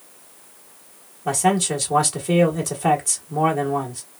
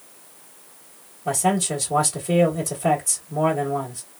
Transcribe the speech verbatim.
A sensus wants to feel its effects more than once.